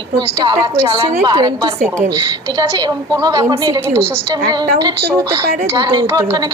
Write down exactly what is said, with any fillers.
প্রত্যেকটা কোশ্চেনে twenty second, ঠিক আছে? এরকম কোনো ব্যাপার নেই, এটা কিন্তু সিস্টেম রিলেটেড। সো যারা নেটওয়ার্ক